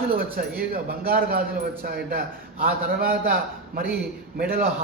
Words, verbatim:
గాజులు వచ్చాయి, బంగారు గాజులు వచ్చాయట. ఆ తర్వాత మరి మెడలో